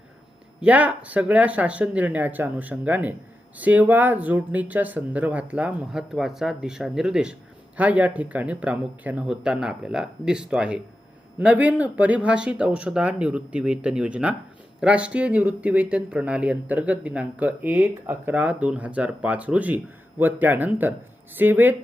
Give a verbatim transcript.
या सगळ्या शासन निर्णयाच्या अनुषंगाने सेवा जोडणीच्या संदर्भातला महत्त्वाचा दिशानिर्देश हा या ठिकाणी प्रामुख्याने होताना आपल्याला दिसतो आहे. नवीन परिभाषित अंशदान निवृत्तीवेतन योजना राष्ट्रीय निवृत्तीवेतन प्रणाली अंतर्गत दिनांक एक अकरा दोन हजार पाच रोजी व त्यानंतर सेवेत